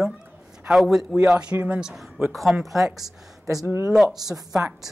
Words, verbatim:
How we are humans, we're complex. There's lots of factors